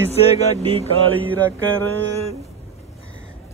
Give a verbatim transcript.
इसे गाड़ी काली रख